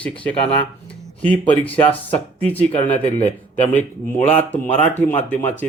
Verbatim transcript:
शिक्षकांना ही परीक्षा सक्तीची करण्यात आलेली आहे. त्यामुळे मुळात मराठी माध्यमाचे